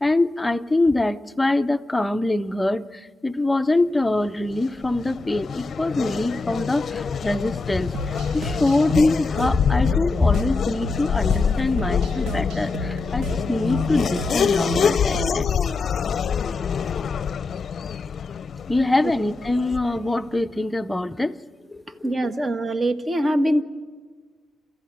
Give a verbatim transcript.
And I think that's why the calm lingered. It wasn't uh, relief from the pain, it was relief from the resistance. It showed me how I don't always need to understand myself better. I just need to listen longer. You have anything? Uh, what do you think about this? Yes, uh, lately I have been